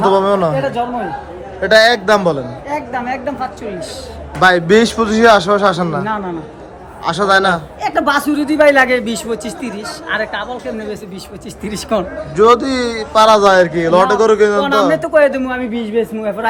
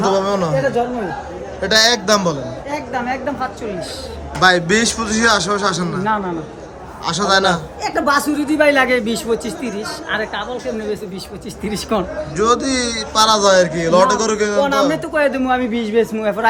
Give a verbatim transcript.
এটা একদম বলেন একদম একদম পাঁচচল্লিশ ভাই বিশ পঁচিশ আশেপাশে আসেন না না না না আসা যায় না একটা বাছুর যদি ভাই লাগে বিশ পঁচিশ তিরিশ আর একটা আবল কেমনে বেশি বিশ পঁচিশ তিরিশ কোন যদি পারা যায় আর কি লটে করে কিনেন তো আমি তো কয়ে দেবো আমি বিশ বেচমু এরপর